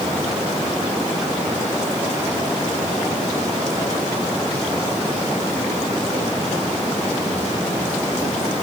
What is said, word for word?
(no speech)